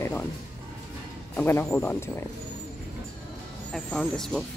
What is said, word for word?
On. I'm gonna hold on to it. I found this wolf